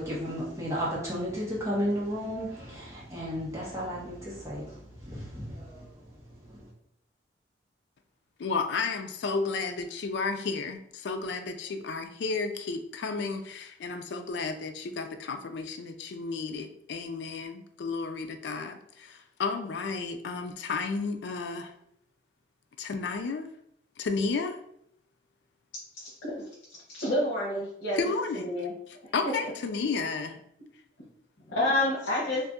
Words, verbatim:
Giving me the opportunity to come in the room, and that's all I need to say. Well, I am so glad that you are here. So glad that you are here. Keep coming. And I'm so glad that you got the confirmation that you needed. Amen. Glory to God. All right. Um, Tanya, uh, Tania? Tania? Good morning. Yes, Good morning. Tania. Okay, Tania. Um, I just